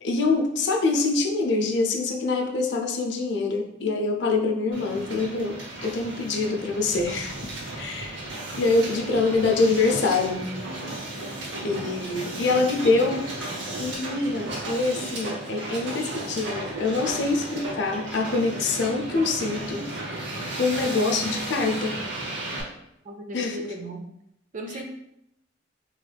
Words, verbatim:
E eu, sabe, eu senti uma energia, assim, só que na época eu estava sem dinheiro. E aí eu falei pra minha irmã, eu falei: "Meu, eu tenho um pedido pra você". E aí eu pedi pra ela me dar de aniversário. E e ela me deu, e menina, foi assim, é é indescritível. Eu não sei explicar a conexão que eu sinto com um negócio de carta. Olha que legal. Eu não sei